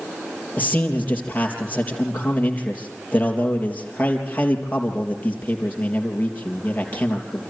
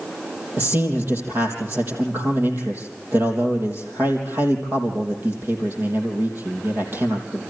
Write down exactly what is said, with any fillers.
A scene has just passed of such uncommon interest that although it is highly, highly probable that these papers may never reach you, yet I cannot